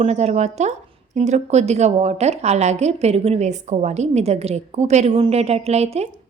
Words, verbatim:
ఉన్న తర్వాత ఇందులో కొద్దిగా వాటర్ అలాగే పెరుగుని వేసుకోవాలి. మీ దగ్గర ఎక్కువ పెరుగు ఉండేటట్లయితే